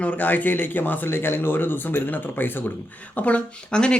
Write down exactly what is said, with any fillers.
അവർക്ക് ആഴ്ചയിലേക്ക് മാസത്തിലേക്ക് അല്ലെങ്കിൽ ഓരോ ദിവസം വരുന്നതിന് അത്ര പൈസ കൊടുക്കും. അപ്പോൾ അങ്ങനെ